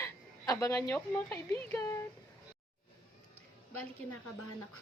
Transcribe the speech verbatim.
Abangan nyo ako mga kaibigan. Bali kinakabahan ako.